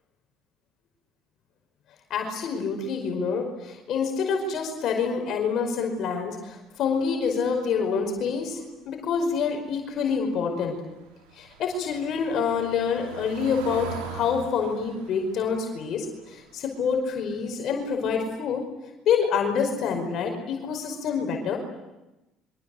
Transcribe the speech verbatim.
Absolutely, you know. Instead of just studying animals and plants, fungi deserve their own space because they are equally important. If children uh, learn early about how fungi break down waste, support trees, and provide food, they'll understand, right, ecosystem better.